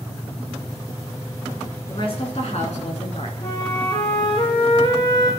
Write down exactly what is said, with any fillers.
The rest of the house was in darkness.